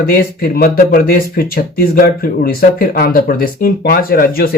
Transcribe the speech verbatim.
प्रदेश, फिर मध्य प्रदेश, फिर छत्तीसगढ़, फिर उड़ीसा, फिर आंध्र प्रदेश। इन पांच राज्यों से